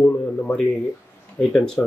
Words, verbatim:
spoon அந்த மாதிரி ஐட்டம்ஸ்லாம்